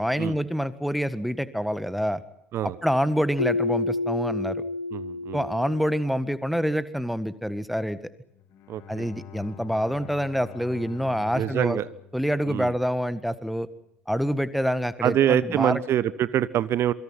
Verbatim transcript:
హ్మ్. జాయినింగొచ్చి మనకు four years BTech అవ్వాలి గదా! ఆ! అప్పుడు ఆన్ బోర్డింగ్ లెటర్ పంపిస్తాము అన్నారు. హుహు. సో, హ్మ్. ఆన్ బోర్డింగ్ పంపియకుండా రిజెక్షన్ పంపించారు ఈసారైతే. ఓకే. అది ఇది ఎంత బాధుంటదండి అసలు. ఎన్నో ఆశలు నిజంగా. తొలి అడుగు హ్మ్. పెడదాము అంటే అసలు అడుగు పెట్టేదానికి అక్కడ అది ఎటువంటి అయితే మంచి మార్క్ రిప్యూటెడ్ కంపెనీ